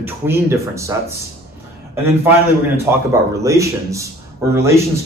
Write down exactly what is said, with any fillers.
between different sets. And then finally, we're going to talk about relations, where relations